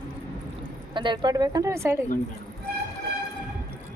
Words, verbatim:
ಒಂದು ಎರಡು ಪಾಟ್ ಬೇಕಂದ್ರೆ ಸೈಡಿಗೆ